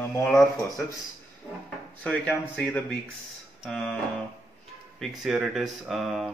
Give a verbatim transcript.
uh, molar forceps. So you can see the beaks. Uh, beaks here it is. Uh,